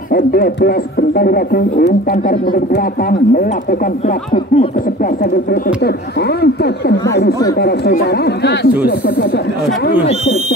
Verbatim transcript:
dua belas kembali lagi umpan tarik menjadi belakang melakukan gerak putih ke sebelah sambil bertutup angkat kembali saudara-saudara.